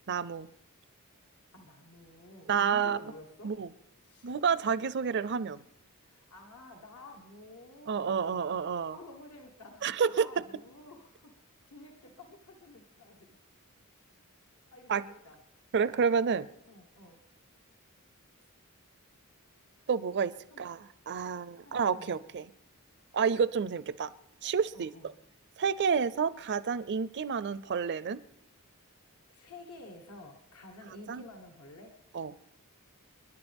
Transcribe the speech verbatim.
나무. 아, 나무. 나, 뭐였어? 무. 무가 자기소개를 하면. 아, 어, 어, 나무. 어, 어, 아, 어. 너무 재밌다. 나무. 뒤늦게 빵 터지는 스타일. 아, 이거 아, 재밌다. 그래? 그러면은 어, 어. 또 뭐가 있을까? 아, 아, 오케이, 응. 오케이. 아, 이것 좀 재밌겠다. 쉬울 어, 수도 어. 있어. 세계에서 가장 인기 많은 벌레는? 세계에서 가장 인기 가장? 많은 벌레? 어.